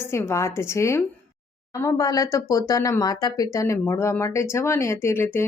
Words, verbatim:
ની વાત છે. રામાબાલા તો પોતાના માતા પિતાને મળવા માટે જવાની હતી એટલે